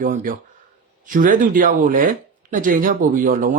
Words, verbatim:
ပြောရင်ပြောယူတဲ့သူတယောက်ကိုလည်းနှစ်ကြိမ်ထက်ပို့ပြီးတော့လုံးဝ